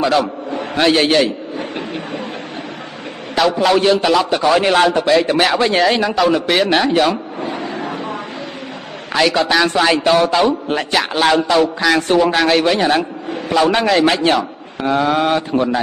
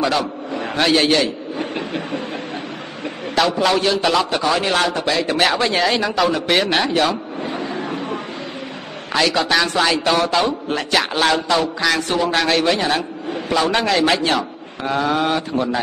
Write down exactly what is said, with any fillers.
mà đâu hay vậy vậy tàu plau dương tàu lót tàu khói ní lan tàu bể tàu mẹ với nhà ấy nắng tàu nửa piên nè giống ai có tan xoay to tấu lại chạ lan tàu khang xuông khang ấy với nhà nắng plau nắng ngày mấy nhở thằng này